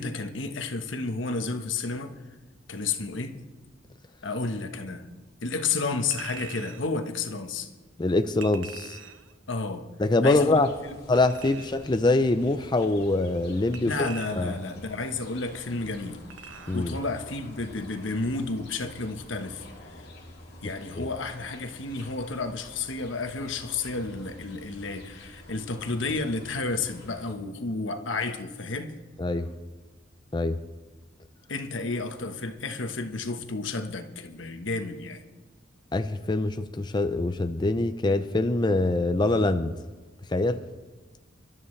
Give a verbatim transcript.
ده كان ايه اخر فيلم هو نزله في السينما؟ كان اسمه ايه؟ اقول لك انا، الاكسلانس حاجه كده، هو الاكسلانس. الاكسلانس. اه. ده كان انا عايز برضه اقول لك، طلع طالع فيه بشكل زي موحى والليمبي لا وكده. لا لا لا، ده انا عايز اقول لك فيلم جميل، امم. وطالع فيه ب- ب- ب- بمود وبشكل مختلف. يعني هو احلى حاجه فيه ان هو طلع بشخصيه بقى غير الشخصيه اللي التقليديه اللي اتهرست بقى و- ووقعته، فاهم؟ ايوه، ايوه. انت ايه اكتر فيلم، اخر فيلم شفته وشدك جامد يعني؟ اخر فيلم شفته وش- وشدني كان فيلم آه، لا لا لاند. تخيل.